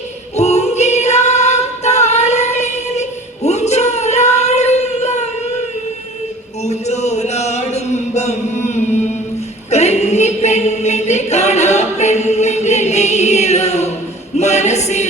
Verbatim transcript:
കന്നി പെണ്ണിന്റെ കാണാ പെണ്ണിന്റെ നീലോ മനസ്സിൽ